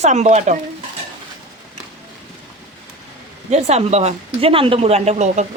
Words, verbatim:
സംഭവം കേട്ടോ ഇതൊരു സംഭവമാണ് ഇത് നന്ദമുരു എൻ്റെ വ്ളോഗൊക്കെ